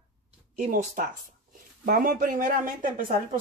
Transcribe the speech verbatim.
y mostaza. Vamos primeramente a empezar el proceso.